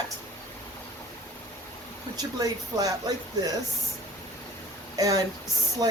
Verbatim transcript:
put your blade flat like this and slide